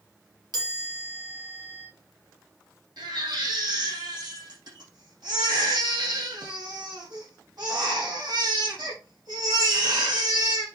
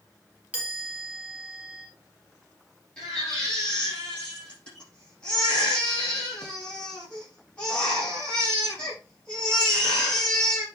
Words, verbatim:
(no speech)